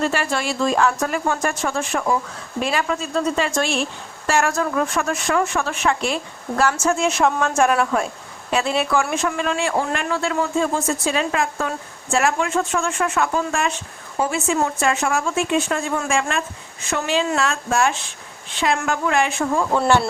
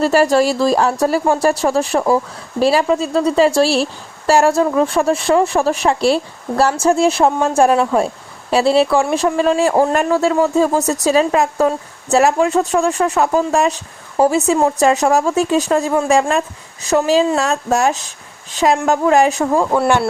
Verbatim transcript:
প্রতিদ্বন্দ্বিতায় জয়ী দুই আঞ্চলিক পঞ্চায়েত সদস্য ও বিনা প্রতিদ্বন্দ্বিতায় জয়ী তেরো জন গ্রুপ সদস্য সদস্যকে গামছা দিয়ে সম্মান জানানো হয়। এদিনের কর্মী সম্মেলনে অন্যান্যদের মধ্যে উপস্থিত ছিলেন প্রাক্তন জেলা পরিষদ সদস্য স্বপন দাস, ওবিসি মোর্চার সভাপতি কৃষ্ণজীবন দেবনাথ, সোমেন নাথ দাস, শ্যামবাবু রায় সহ অন্যান্য।